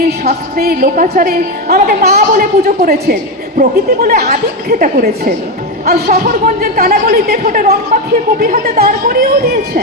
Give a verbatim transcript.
শাস্ত্রে লোকাচারে আমাকে মা বলে পুজো করেছেন, প্রকৃতি বলে আদিক্ষেতা করেছেন, আর শহরগঞ্জের কানাগলিতে ঠোঁটে রং মাখিয়ে কপি হাতে দাঁড় করিয়েও দিয়েছেন।